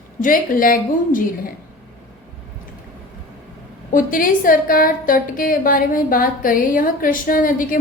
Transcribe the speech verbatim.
जो एक लैगून झील है। उत्तरी सरकार तट के बारे में बात करें, यह कृष्णा नदी के